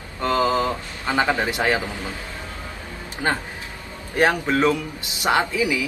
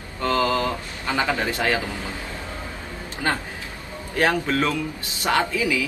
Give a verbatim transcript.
uh, anakan dari saya, teman-teman. Nah, yang belum saat ini